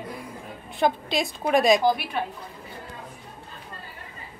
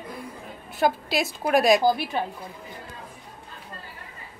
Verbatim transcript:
সব টেস্ট করে দেখ, সবই ট্রাই করব।